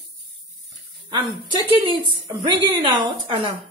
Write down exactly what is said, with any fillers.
I'm taking it, I'm bringing it out, and I'm